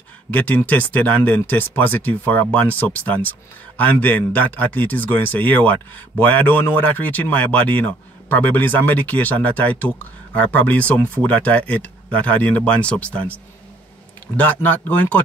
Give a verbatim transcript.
getting tested and then test positive for a banned substance. And then that athlete is going to say, here what? Boy, I don't know that reaching my body, you know. Probably it's a medication that I took, or probably some food that I ate that had in the banned substance. That not going to cut